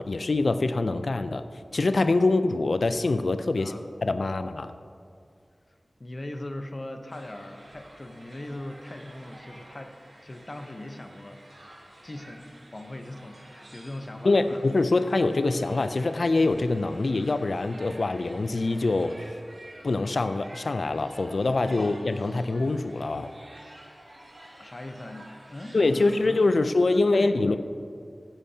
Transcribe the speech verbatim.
也是一个非常能干的。其实太平公主的性格特别像啊，她的妈妈。你的意思是说，差点儿太，就是你的意思是太平公主其实她其实当时也想过继承皇位这种，有这种想法因为不是说她有这个想法，其实她也有这个能力，要不然的话，李隆基就不能上位上来了，否则的话就变成太平公主了。啥意思啊？嗯，对，其实就是说，因为李隆